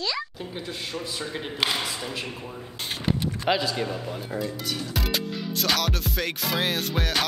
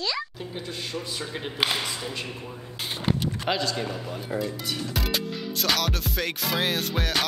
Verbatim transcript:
Yeah? I think I just short-circuited this extension cord. I just gave up on it. All right. To all the fake friends where